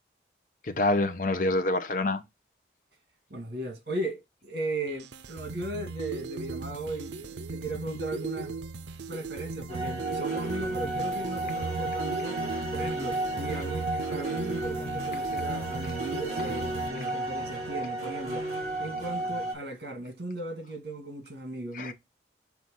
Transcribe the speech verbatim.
¿Qué tal? Buenos días desde Barcelona. Buenos días. Oye, eh, el motivo de, de, de mi llamada hoy, te quería preguntar algunas preferencias, porque somos amigos, pero creo que no tenemos importante. Por ejemplo, y a mí, para mí es muy importante conocer a, a mi amigo qué preferencias tiene. Por ejemplo, en cuanto a la carne, esto es un debate que yo tengo con muchos amigos. Mira,